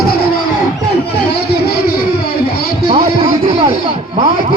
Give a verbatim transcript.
மாட்டு